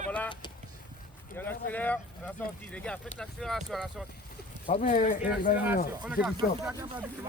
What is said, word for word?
Voilà, il y a l'accélère, la sortie. Les gars, faites l'accélération à la sortie. Fammi l'accélération.